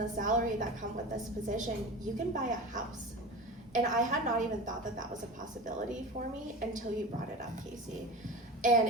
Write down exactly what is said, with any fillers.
The salary that come with this position, you can buy a house. And I had not even thought that that was a possibility for me until you brought it up, Casey. And